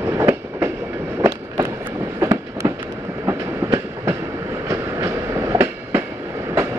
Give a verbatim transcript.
(no speech)